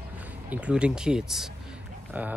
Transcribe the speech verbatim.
including kids. Uh,